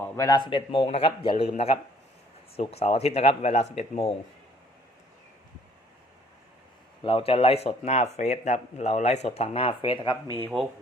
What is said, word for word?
เวลาสิบเอ็ดโมงนะครับอย่าลืมนะครับศุกร์เสาร์อาทิตย์นะครับเวลาสิบเอ็ดโมงเราจะไลฟ์สดหน้าเฟซนะครับเราไลฟ์สดทางหน้าเฟซนะครับมีโฮ